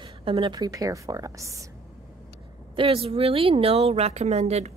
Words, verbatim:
I'm going to prepare for us. There's really no recommended